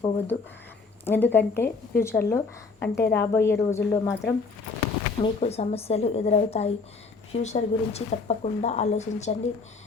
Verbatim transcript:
పోవద్దు. ఎందుకంటే ఫ్యూచర్లో అంటే రాబోయే రోజుల్లో మాత్రం మీకు సమస్యలు ఎదురవుతాయి. ఫ్యూచర్ గురించి తప్పకుండా ఆలోచించండి.